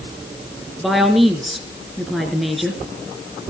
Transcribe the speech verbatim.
"By all means," replied the Major.